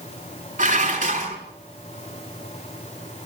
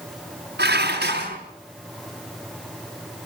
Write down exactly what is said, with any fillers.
(no speech)